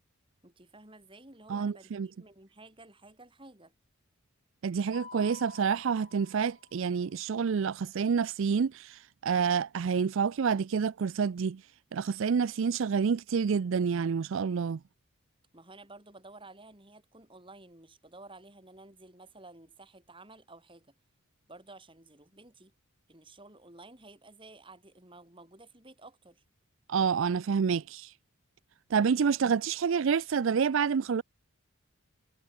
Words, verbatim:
انتي فاهمة ازاي؟ اللي هو اه انا بديلك فهمت. من حاجة لحاجة لحاجة. دي حاجة كويسة بصراحة، وهتنفعك يعني الشغل الأخصائيين النفسيين. آه هينفعوكي بعد كده الكورسات دي. الأخصائيين النفسيين شغالين كتير جدا يعني ما شاء الله. ما هو انا برضو بدور عليها ان هي تكون اونلاين، مش بدور عليها ان انا انزل مثلا ساحة عمل او حاجة، برضو عشان ظروف بنتي، ان الشغل اونلاين هيبقى زي قاعد- مو- موجودة في البيت اكتر. اه انا فاهماكي. طب انتي ما اشتغلتيش حاجة غير الصيدلية بعد ما خلصتي؟